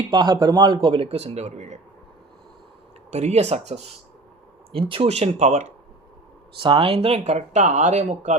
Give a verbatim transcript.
கண்டிப்பாக பெருமாள் கோவிலுக்கு சென்று வருவீர்கள். பெரிய சக்ஸஸ், இன்ட்யூஷன் பவர். சாயந்தரம் கரெக்டாக ஆறே முக்கால்